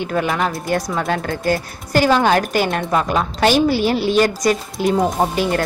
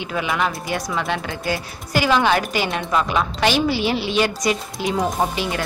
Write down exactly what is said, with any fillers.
வரலாம்னா வித்தியாசமாக தான் இருக்குது. சரி வாங்க அடுத்து என்னன்னு பார்க்கலாம். ஃபைவ் மில்லியன் லியர் ஜெட் லிமோ அப்படிங்கிறது